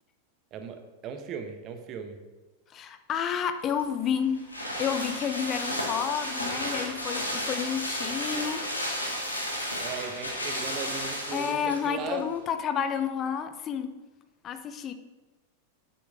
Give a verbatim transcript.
É uma, é um filme, é um filme. Ah, eu vi. Eu vi que eles eram pobres, né? E aí foi, foi mentindo. É, e vai chegando ali no, no É, ai, todo mundo tá trabalhando lá. Sim, assisti.